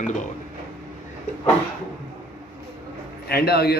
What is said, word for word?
बाबा and आ गया